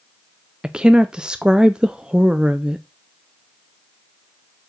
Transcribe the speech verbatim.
I cannot describe the horror of it.